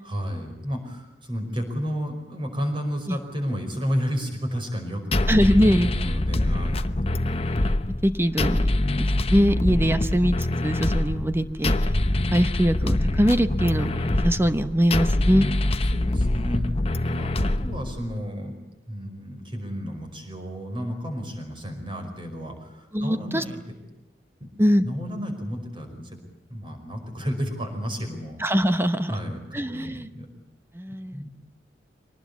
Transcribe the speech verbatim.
はい。ま、その逆の、ま、寒暖の差っていうのも、それもやりすぎは確かに良くないとね。思うので、はい。適度にですね、家で休みつつ外にも出て、回復力を高めるっていうのも良さそうに思いますね。そうですね。ま、あとはその、うん、気分の持ちようなのかもしれませんね、ある程度は。治ああ、たしらないでうん。治らないと思ってたら、ぜまあ、治ってくれる時もありますけども。はい、特に、いや、うーん。